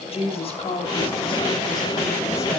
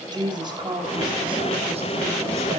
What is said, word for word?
Jesus called his disciples over